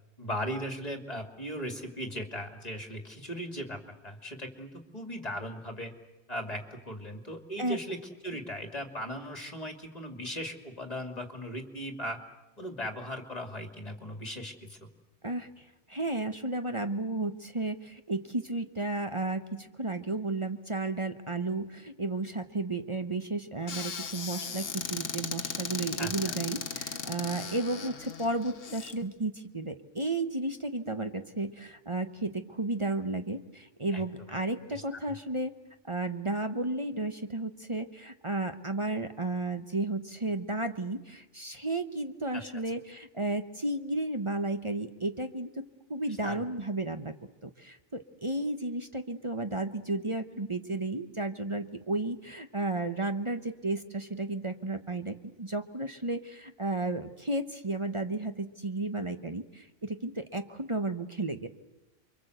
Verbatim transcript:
বাড়ির আসলে আ প্রিয় রেসিপি যেটা যে আসলে খিচুড়ির যে ব্যাপারটা সেটা কিন্তু খুবই দারুণভাবে আ ব্যক্ত করলেন। তো এই যে আসলে একদম। খিচুড়িটা এটা বানানোর সময় কি কোনো বিশেষ উপাদান বা কোনো রীতি বা কোনো ব্যবহার করা হয় কিনা কোনো বিশেষ কিছু? আহ হ্যাঁ, আসলে আমার আম্মু হচ্ছে এই খিচুড়িটা আ কিছুক্ষণ আগেও বললাম চাল, ডাল, আলু এবং সাথে বে এ বিশেষ আ মানে কিছু মসলা খিচুড়ির যে মসলাগুলো এগুলো আচ্ছা। দেয়। আ এবং হচ্ছে পরবর্তীতে আসলে ঘি ছিটিয়ে দেয়। এই জিনিসটা কিন্তু আমার কাছে আ খেতে খুবই দারুণ লাগে। এবং একদম, একদম। আরেকটা বেশ কথা দারুণ। আসলে আ না বললেই নয় সেটা হচ্ছে আ আমার আ যে হচ্ছে দাদি সে কিন্তু আচ্ছা, আসলে আচ্ছা। অ্যা চিংড়ির মালাইকারি এটা কিন্তু খুবই বেশ দারুণ। দারুণভাবে রান্না করত। তো এই জিনিসটা কিন্তু আমার দাদি যদিও এখন বেঁচে নেই, যার জন্য আরকি ওই আ রান্নার যে টেস্টটা সেটা কিন্তু এখন আর পাই না। কিন্তু যখন আসলে আ খেয়েছি আমার দাদির হাতের চিংড়ি মালাইকারি, এটা কিন্তু এখনো আমার মুখে লেগে